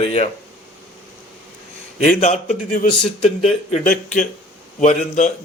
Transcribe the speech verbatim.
അറിയാം. ഈ നാൽപ്പത് ദിവസത്തിൻ്റെ ഇടയ്ക്ക് വരുന്ന